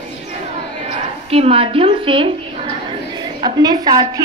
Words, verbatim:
के माध्यम से अपने साथी